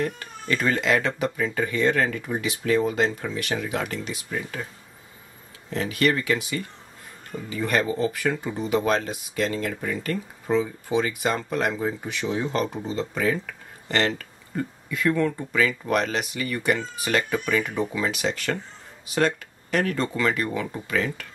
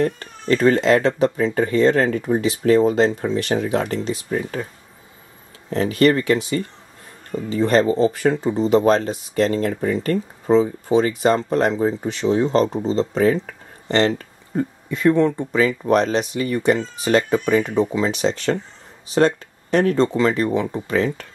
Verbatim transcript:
it, it will add up the printer here and it will display all the information regarding this printer. And here we can see you have an option to do the wireless scanning and printing. For, for example, I'm going to show you how to do the print. And if you want to print wirelessly, you can select the print document section, select any document you want to print.